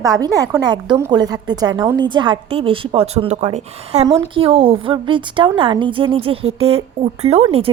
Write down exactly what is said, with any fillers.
বাবি না এখন একদম কোলে থাকতে চায় না, ও নিজে হাঁটতেই বেশি পছন্দ করে। এমনকি ও ওভারব্রিজটাও না নিজে নিজে হেঁটে উঠলো, নিজে